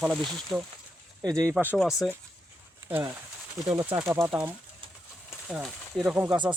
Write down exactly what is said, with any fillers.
ফলা বিশিষ্ট। এই যে এই পাশেও আছে, এটা হলো চাকাপাত আম, এরকম গাছ আছে।